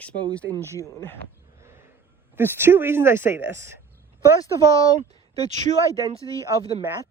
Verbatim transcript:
exposed in June. There's two reasons I say this. First of all, the true identity of the Mets